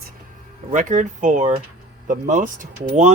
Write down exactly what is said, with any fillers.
Record for the most one